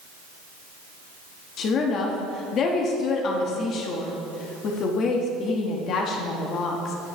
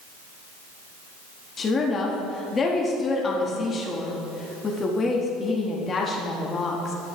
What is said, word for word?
Sure enough, there he stood on the seashore, with the waves beating and dashing on the rocks,